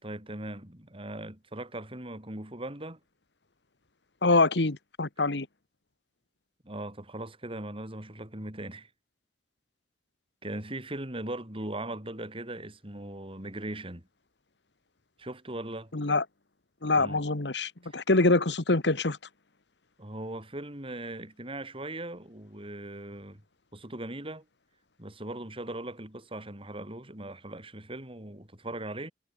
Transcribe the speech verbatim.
طيب تمام. آه، اتفرجت على فيلم كونج فو باندا؟ اه اكيد اتفرجت عليه. اه طب خلاص كده، ما انا لازم اشوف لك فيلم تاني. كان في فيلم برضو عمل ضجة كده اسمه ميجريشن، شفته ولا؟ لا لا ما كان اظنش، ما تحكي لي كده قصته يمكن شفته. هو فيلم اجتماعي شوية وقصته جميلة، بس برضو مش هقدر اقول لك القصة عشان ما احرقلوش ما احرقلكش الفيلم وتتفرج عليه.